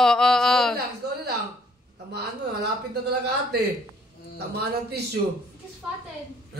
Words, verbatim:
Oo, oo, oo. Slowly lang, slowly lang. Tamaan mo, malapit na talaga ate. Tamaan ng tissue. Just spotted.